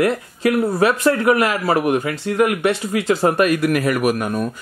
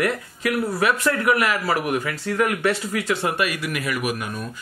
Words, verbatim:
ಕೆಲವೊಂದು ವೆಬ್ಸೈಟ್ಗಳನ್ನ ಆ್ಯಡ್ ಮಾಡ್ಬೋದು ಫ್ರೆಂಡ್ಸ್. ಇದರಲ್ಲಿ ಬೆಸ್ಟ್ ಫೀಚರ್ಸ್ ಅಂತ ಇದನ್ನೇ ಹೇಳ್ಬೋದು ನಾನು.